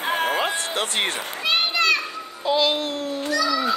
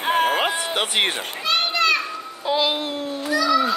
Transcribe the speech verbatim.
Wat? Dat zie je zo. Oh!